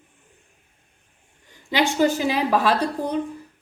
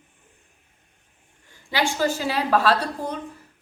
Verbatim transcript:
next question है बहादुरपुर